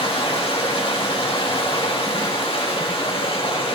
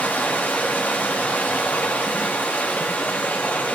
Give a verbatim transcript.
(no speech)